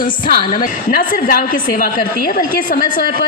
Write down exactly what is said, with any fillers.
संस्था न सिर्फ गांव की सेवा करती है बल्कि समय समय पर